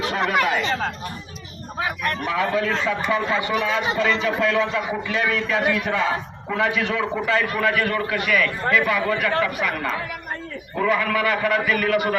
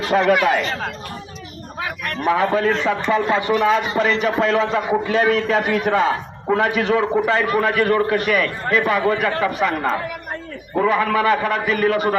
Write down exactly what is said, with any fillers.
स्वागत आहे। महाबली सात साल पासून आजपर्यंतच्या पैलवानचा कुठल्याही इतिहास विचारा, कुणाची जोड कुठं आहे, कुणाची जोड कशी आहे हे भागवत जगताप सांगणार। गुरु हनुमान आखाडा दिल्लीला सुद्धा